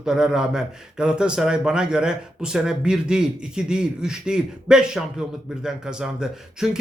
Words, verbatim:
rağmen Galatasaray bana göre bu sene bir değil, iki değil, üç değil, beş şampiyonluk birden kazandı. Çünkü